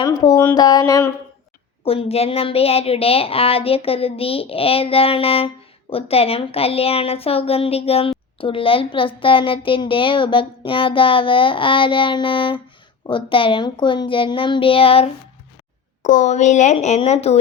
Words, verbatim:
പൂന്താനം. കുഞ്ചൻ നമ്പ്യാരുടെ ആദ്യ കൃതി ഏതാണ്? ഉത്തരം കല്യാണ സൗഗന്ധികം. തുള്ളൽ പ്രസ്ഥാനത്തിന്റെ ഉപജ്ഞാതാവ് ആരാണ്? ഉത്തരം കുഞ്ചൻ നമ്പ്യാർ. കോവിലൻ എന്ന